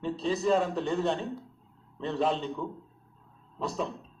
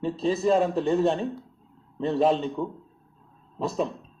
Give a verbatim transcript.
నీకు కేసీఆర్ అంత లేదు కానీ మేము చాలు నీకు వస్తాం.